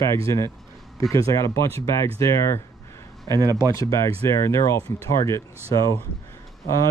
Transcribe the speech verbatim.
bags in it, because I got a bunch of bags there and then a bunch of bags there, and they're all from Target. So uh,